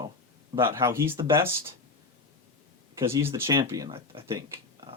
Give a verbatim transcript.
about how he's the best, because he's the champion, I, I think. Uh,